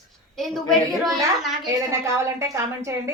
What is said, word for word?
ఎందుకు పెట్టిరో ఏదైనా కావాలంటే కామెంట్ చేయండి.